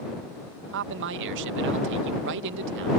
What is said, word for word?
Hop in my airship and I'll take you right into town.